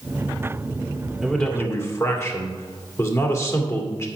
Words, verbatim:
Evidently, refraction was not a simple